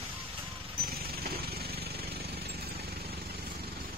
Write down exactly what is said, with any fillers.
(no speech)